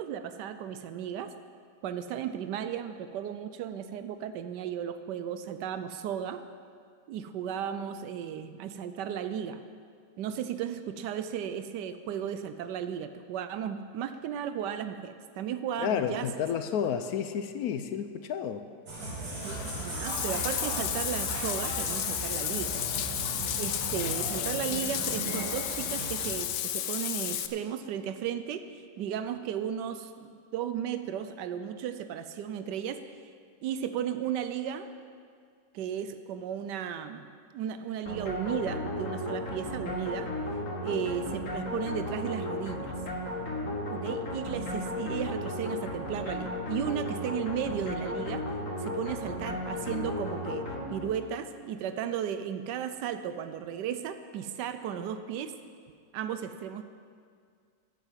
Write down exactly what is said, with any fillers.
la pasaba con mis amigas. Cuando estaba en primaria, me recuerdo mucho, en esa época tenía yo los juegos, saltábamos soga y jugábamos eh, al saltar la liga. No sé si tú has escuchado ese, ese juego de saltar la liga, que jugábamos, más que nada lo jugaban las mujeres. También jugábamos Claro, jazz. saltar la soga, sí, sí, sí, sí lo he escuchado. Ah, pero aparte de saltar la soga, también saltar la liga. Este, saltar la liga es con dos chicas que se, que se ponen en extremos frente a frente, digamos que unos dos metros a lo mucho de separación entre ellas, y se ponen una liga que es como una, una, una liga unida, de una sola pieza unida, eh, se las ponen detrás de las rodillas, ¿ok? Y, les, y ellas retroceden hasta templar la liga. Y una que está en el medio de la liga se pone a saltar haciendo como que piruetas y tratando de en cada salto cuando regresa pisar con los dos pies ambos extremos